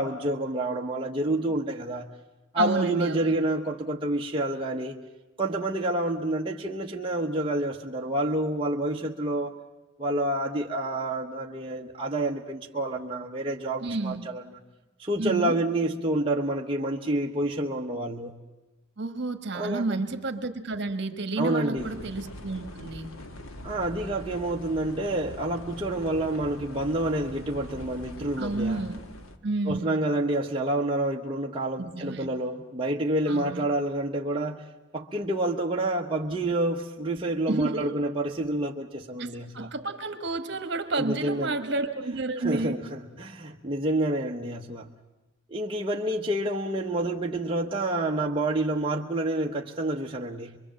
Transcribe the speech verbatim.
ఉద్యోగం రావడము అలా జరుగుతూ ఉంటాయి కదా! ఆ రోజుల్లో అవునండి. అవును. జరిగిన కొత్త కొత్త విషయాలు గాని, కొంతమందికి ఎలా ఉంటుందంటే చిన్న చిన్న ఉద్యోగాలు చేస్తుంటారు. వాళ్ళు వాళ్ళ భవిష్యత్తులో వాళ్ళ అది ఆహ్, దాని ఆదాయాన్ని పెంచుకోవాలన్నా, వేరే జాబ్స్ హ్మ్. మార్చాలన్నా సూచనలు హుహు. అవన్నీ ఇస్తూ ఉంటారు మనకి మంచి పొజిషన్‌లో ఉన్నవాళ్ళు. ఓహో! చాలా అలాగా మంచి పద్ధతి కదండీ. తెలియని వాళ్ళకి అవునండి. కూడా తెలుస్తూ ఉంటుంది. ఆ! అదీ గాక ఏమవుతుందంటే, అలా కూర్చోవడం వల్ల మనకి బంధం అనేది గట్టిపడుతుంది మన మిత్రుల మధ్య. అవును. హ్మ్. చూస్తున్నాం గదండీ అసలెలా ఉన్నారో ఇప్పుడున్న కాలం చిన్న నిజమే. పిల్లలు. బయటికి వెళ్లి అవును. మాట్లాడాలంటే గూడా, పక్కింటి వాళ్ళతో గూడా పబ్‌జీలో, ఫ్రీ ఫైర్‌లో మాట్లాడుకునే పరిస్థితుల్లోకొచ్చేసామండి అసలు అసల. పక్క పక్కన కూర్చొని కూడా పబ్‌జీలో నిజంగా. మాట్లాడుకుంటారండి. నిజంగానే అండి అసల. ఇంక ఇవన్నీ చేయడం నేను మొదలుపెట్టిన తర్వాత, నా బాడీలో మార్పులనేవి నేను ఖచ్చితంగా చూసానండి.